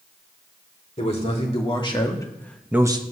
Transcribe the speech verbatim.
There was nothing to wash out, no